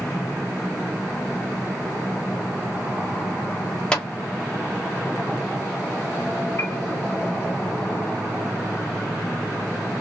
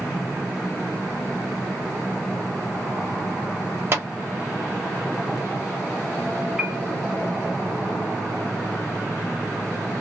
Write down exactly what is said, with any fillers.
(no speech)